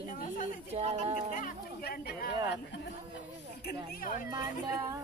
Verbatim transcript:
Jalan, dan memandang